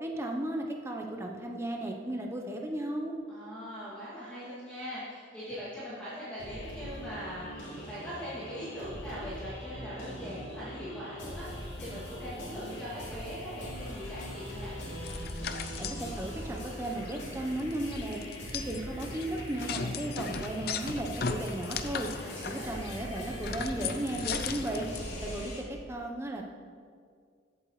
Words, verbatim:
Quan trọng á là cái câu là chủ động tham gia nè, cũng như là vui vẻ với nhau. Ờ, quá là hay luôn nha. Vậy thì bạn cho mình hỏi thêm là nếu như mà bạn có thêm những cái ý tưởng nào về trò chơi nào đơn giản mà nó hiệu quả luôn á, thì mình cũng đang muốn thử cho các bé nó có thêm nhiều trải nghiệm nha. Bạn có thể thử kết hợp với thêm là ghép tranh nói nhanh nha bạn, đi tìm kho báu kiến thức nha, là cái vòng quay này nó một cái chủ đề nhỏ thôi. Ở cái trò này á bạn nó vừa đơn giản nha, dễ chuẩn bị, rồi vừa giúp cho các con á là